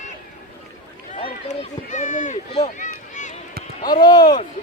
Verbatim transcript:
Aaron, come on. Aaron!